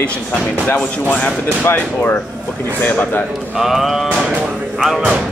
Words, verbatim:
Coming. Is that what you want after this fight, or what can you say about that? Uh, I don't know.